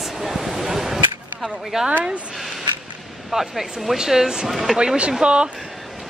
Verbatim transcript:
Haven't we, guys? About to make some wishes. What are you wishing for?